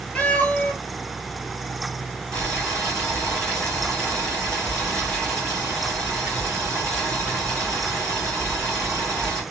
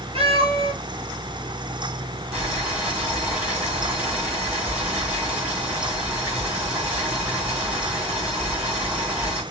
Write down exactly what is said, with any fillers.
(no speech)